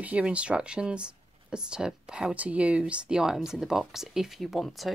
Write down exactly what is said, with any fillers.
Your instructions as to how to use the items in the box if you want to.